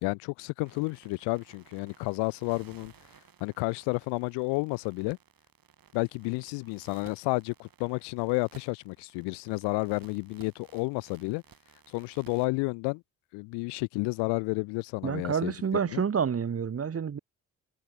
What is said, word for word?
Yani çok sıkıntılı bir süreç abi çünkü yani kazası var bunun. Hani karşı tarafın amacı o olmasa bile belki bilinçsiz bir insan hani sadece kutlamak için havaya ateş açmak istiyor. Birisine zarar verme gibi bir niyeti olmasa bile sonuçta dolaylı yönden e, bir şekilde zarar verebilir sana Ben veya kardeşim ben sevdiklerine. şunu da anlayamıyorum ya. Şimdi